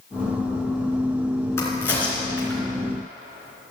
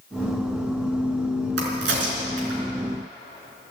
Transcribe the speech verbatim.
(no speech)